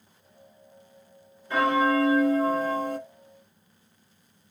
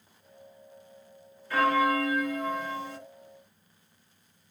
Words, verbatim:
(no speech)